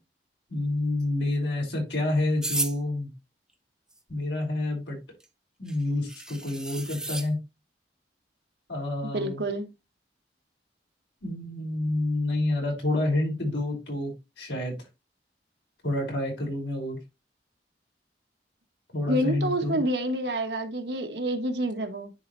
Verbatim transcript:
हम्म, मेरा ऐसा क्या है जो मेरा है बट यूज को कोई और करता है? आ, बिल्कुल। नहीं आ रहा, थोड़ा हिंट दो तो शायद थोड़ा ट्राई करूँ मैं और। थोड़ा सा हिंट तो हिंट दो। उसमें दिया ही नहीं जाएगा क्योंकि एक ही चीज है वो।